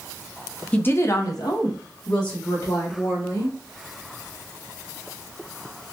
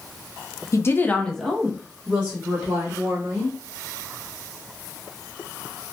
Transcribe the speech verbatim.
He did it on his own, Wilson replied warmly.